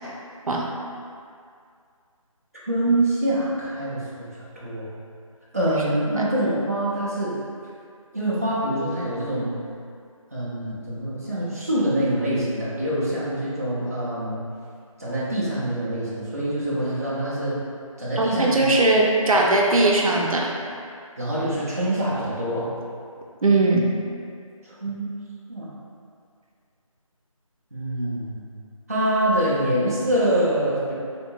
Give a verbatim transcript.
吧。春夏开的时候比较多。呃，那这种花它是因为花，比如说它有这种，嗯，怎么说，像树的那种类型的，也有像这种，嗯，长在地上的那种类型，所以就是我想知道它是长在哦，地上的还是它就是长在地上的。然后又是春夏比较多。嗯。春夏。嗯，它的颜色